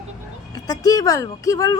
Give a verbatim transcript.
তা কি বলবো কি বলবো